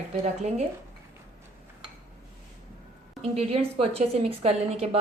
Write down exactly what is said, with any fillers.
पे रख लेंगे। इंग्रेडिएंट्स को अच्छे से मिक्स कर लेने के बाद